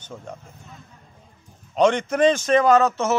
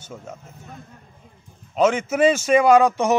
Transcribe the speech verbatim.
हो जाते हैं। और इतने सेवारत हो